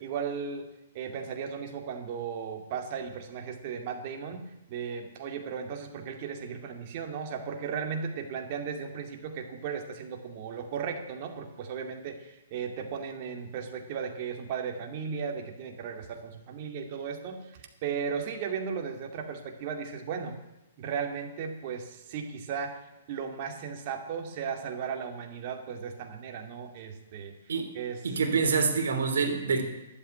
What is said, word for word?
Igual eh, pensarías lo mismo cuando pasa el personaje este de Matt Damon, de, oye, pero entonces, ¿por qué él quiere seguir con la misión, no? O sea, porque realmente te plantean desde un principio que Cooper está haciendo como lo correcto, ¿no? Porque pues obviamente eh, te ponen en perspectiva de que es un padre de familia, de que tiene que regresar con su familia y todo esto, pero sí, ya viéndolo desde otra perspectiva dices, bueno, realmente pues sí, quizá lo más sensato sea salvar a la humanidad pues de esta manera, ¿no? Este, ¿Y, es... ¿y qué piensas, digamos, del, del